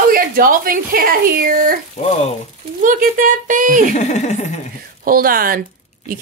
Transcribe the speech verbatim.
we got Dolphin Cat here. Whoa. Look at that face. Hold on.